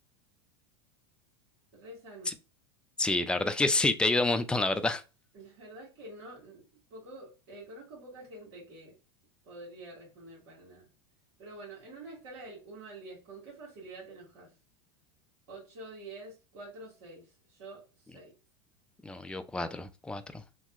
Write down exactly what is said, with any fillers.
¿Sabes algo? Sí, sí, la verdad es que sí, te ayuda un montón, la verdad. La verdad es que no, poco, eh, conozco poca gente que podría responder para nada. Pero bueno, en una escala del uno al diez, ¿con qué facilidad te enojas? Ocho, diez, cuatro, seis. Yo seis. No, yo cuatro, cuatro.